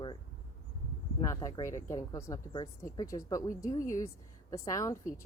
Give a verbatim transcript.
we're not that great at getting close enough to birds to take pictures, but we do use the sound feature